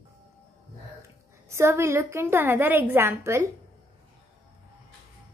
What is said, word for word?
So we look into another example.